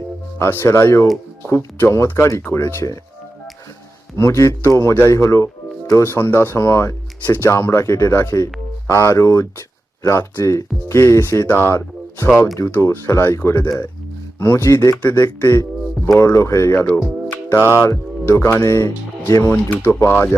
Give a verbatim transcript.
আর সেলাইও খুব চমৎকারই করেছে। মুজির তো মজাই হলো, তো সন্ধ্যার সময় সে চামড়া কেটে রাখে, আর রোজ রাত্রে কে এসে তার সব জুতো সেলাই করে দেয়। মুচি দেখতে দেখতে বড়লোক হয়ে গেল। তার দোকানে যেমন জুতো পাওয়া যায়